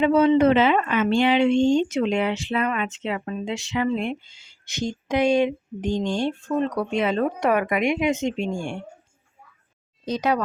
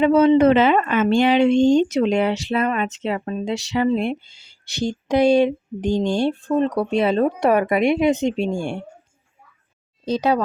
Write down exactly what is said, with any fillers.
বন্ধুরা, আমি আরোহী চলে আসলাম আজকে আপনাদের সামনে শীতের দিনে ফুলকপি আলুর তরকারির রেসিপি নিয়ে। এটা